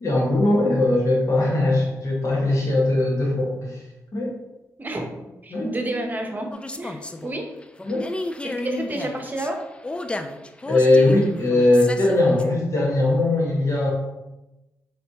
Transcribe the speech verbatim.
Il y a un boulot, et, euh, je vais pas, je, je vais pas réfléchir deux, deux fois. Oui, oui, De déménagement. responsible Oui. for oui. any Est-ce hearing est-ce que t'es déjà parti impairments là-bas? or damage caused Euh, to oui, you from euh, excessive dernièrement, juste dernièrement, il y a